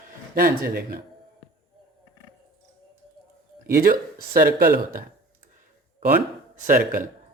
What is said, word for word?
ध्यान से देखना, ये जो सर्कल होता है, कौन? सर्कल,